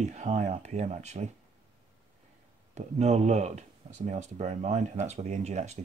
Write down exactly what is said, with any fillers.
high R P M actually, but no load. That's something else to bear in mind, and that's where the engine actually